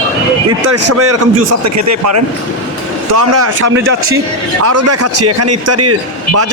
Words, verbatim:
ইফতারের সময় এরকম জুস আপনি খেতে পারেন। তো আমরা সামনে যাচ্ছি, আরও দেখাচ্ছি এখানে ইফতারির বাজার।